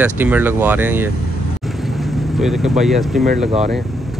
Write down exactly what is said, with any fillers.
Estimate लगवा रहे हैं ये, तो ये देखिए भाई एस्टीमेट लगा रहे हैं।